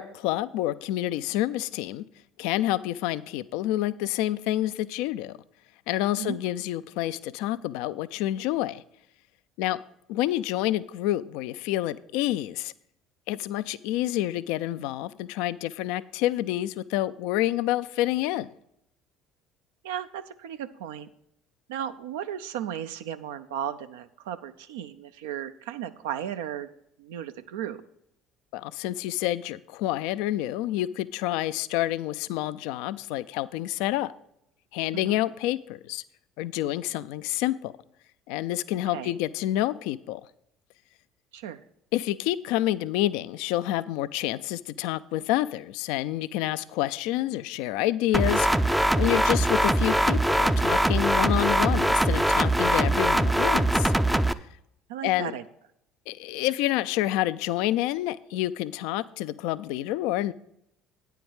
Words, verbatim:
club or community service team can help you find people who like the same things that you do. And it also gives you a place to talk about what you enjoy. Now, when you join a group where you feel at ease, it's much easier to get involved and try different activities without worrying about fitting in. Yeah, that's a pretty good point. Now, what are some ways to get more involved in a club or team if you're kind of quiet or new to the group? Well, since you said you're quiet or new, you could try starting with small jobs like helping set up, handing Hmm. out papers, or doing something simple. And this can help you Okay, get to know people. sure. If you keep coming to meetings, you'll have more chances to talk with others, and you can ask questions or share ideas when you're just with a few people, talking one on one instead of talking to everyone at once. I like that And idea. if you're not sure how to join in, you can talk to the club leader or